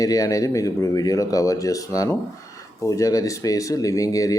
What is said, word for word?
Area అనేది మీకు ఇప్పుడు వీడియోలో కవర్ చేస్తున్నాను. పూజా గది స్పేస్, లివింగ్ ఏరియా,